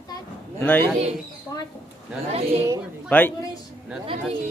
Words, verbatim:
નહીં ભાઈ નથી